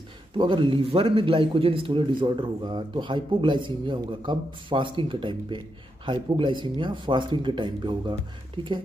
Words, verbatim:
तो अगर लीवर में ग्लाइकोजन स्टोरेज डिसऑर्डर होगा तो हाइपोग्लाइसीमिया होगा। कब? फास्टिंग के टाइम पे। हाइपोग्लाइसीमिया फास्टिंग के टाइम पे होगा, ठीक है।